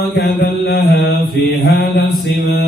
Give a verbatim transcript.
كذلها في هذا السماء